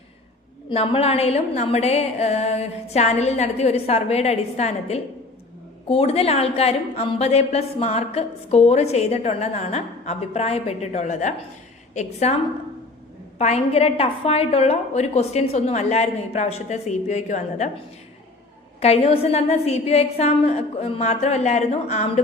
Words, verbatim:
നമ്മളാണേലും നമ്മുടെ ചാനലിൽ നടത്തിയ ഒരു സർവേയുടെ അടിസ്ഥാനത്തിൽ കൂടുതൽ ആൾക്കാരും അമ്പത് പ്ലസ് മാർക്ക് സ്കോർ ചെയ്തിട്ടുണ്ടെന്നാണ് അഭിപ്രായപ്പെട്ടിട്ടുള്ളത്. എക്സാം ഭയങ്കര ടഫായിട്ടുള്ള ഒരു ക്വസ്റ്റ്യൻസ് ഒന്നും അല്ലായിരുന്നു ഈ പ്രാവശ്യത്തെ സി പി ഒയ്ക്ക് വന്നത്. കഴിഞ്ഞ ദിവസം നടന്ന C P O exam മാത്രമല്ലായിരുന്നു, armed